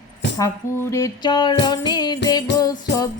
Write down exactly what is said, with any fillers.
ঠাকুরের চরণে দেব শ্রদ্ধা।